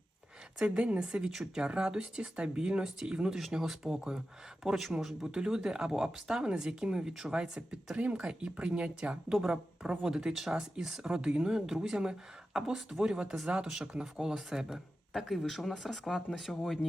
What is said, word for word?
Цей день несе відчуття радості, стабільності і внутрішнього спокою. Поруч можуть бути люди або обставини, з якими відчувається підтримка і прийняття. Добре проводити час із родиною, друзями або створювати затишок навколо себе. Такий вийшов у нас розклад на сьогодні.